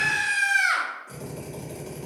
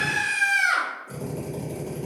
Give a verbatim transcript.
(no speech)